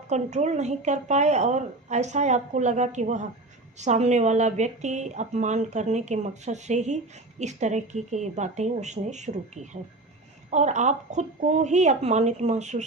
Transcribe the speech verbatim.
control नहीं कर पाए और ऐसा आपको लगा कि वह सामने वाला व्यक्ति अपमान करने के मकसद से ही इस तरह की की बातें उसने शुरू की है और आप खुद को ही अपमानित महसूस